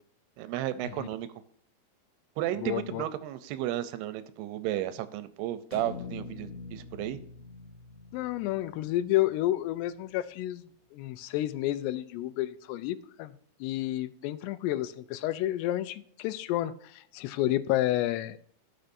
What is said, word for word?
É mais, mais Uhum. econômico. Por aí não tem Boa, muito bronca boa. com segurança, não, né? Tipo, Uber assaltando o povo e tal. Tu tem ouvido isso por aí? Não, não. Inclusive, eu, eu, eu mesmo já fiz uns seis meses ali de Uber em Floripa e bem tranquilo, assim. O pessoal ge- geralmente questiona se Floripa é